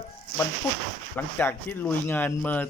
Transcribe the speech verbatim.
วันพุธหลังจากที่ลุยงานมา